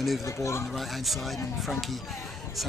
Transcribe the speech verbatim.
Manoeuvre the ball on the right hand side, and Frankie